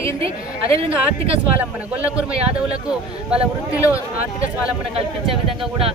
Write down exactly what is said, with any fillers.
అదేవిధంగా ఆర్థిక స్వావలంబన గొల్లకుర్మ యాదవులకు వాళ్ళ వృత్తిలో ఆర్థిక స్వావలంబన కల్పించే విధంగా కూడా